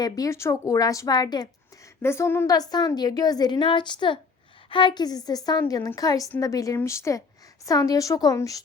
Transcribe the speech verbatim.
birçok uğraş verdi ve sonunda Sandia gözlerini açtı. Herkes ise Sandia'nın karşısında belirmişti. Sandia şok olmuştu.